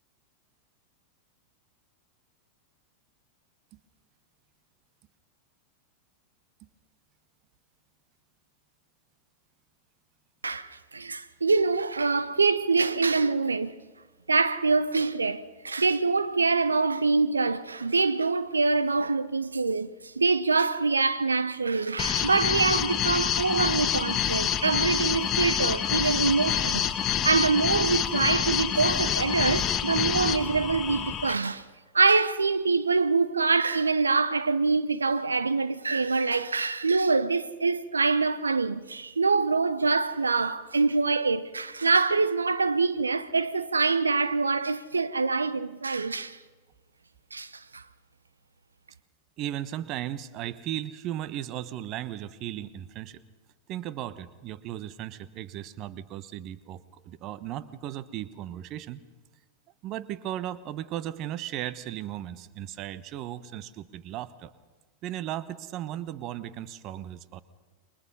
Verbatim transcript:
You know, uh, kids live in the moment. That's their secret. They don't care about being judged. They don't care about looking cool. They just react naturally. But we have become overly confident. Everything is filtered, even emotions. And the more we try to be perfect adults, the more miserable we become. I have seen people who can't even laugh at a meme without adding a disclaimer like, lol, this is kind of funny. No, bro, just laugh. Enjoy it. Laughter is not a weakness, it's a sign that you are still alive inside. Even sometimes I feel humor is also a language of healing in friendship. Think about it. Your closest friendship exists not because they deep of uh, not because of deep conversation, but because of uh, because of you know shared silly moments, inside jokes, and stupid laughter. When you laugh with someone, the bond becomes stronger.